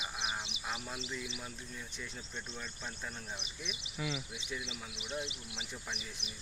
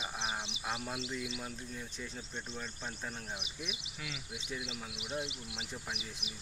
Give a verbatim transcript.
ఆ మందు ఈ మందు మేము చేసిన పెట్టుబడి పనితనం కాబట్టి వెస్టేజ్ల మందు కూడా మంచిగా పనిచేసింది.